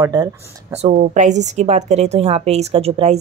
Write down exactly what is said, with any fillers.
Order. सो prices की बात करें तो यहाँ पे इसका जो प्राइस